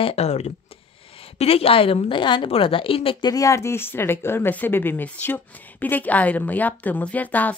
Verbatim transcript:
ördüm. Bilek ayrımında yani burada ilmekleri yer değiştirerek örme sebebimiz şu. Bilek ayrımı yaptığımız yer daha